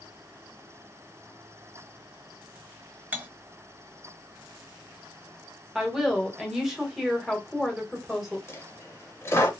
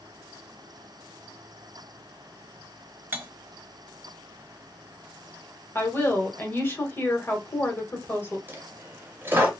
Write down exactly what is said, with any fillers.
I will, and you shall hear how poor the proposal is.